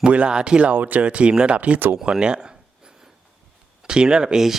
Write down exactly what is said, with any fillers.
เวลาที่เราเจอทีมระดับที่สูงกว่านี้ทีมระดับเอเชีย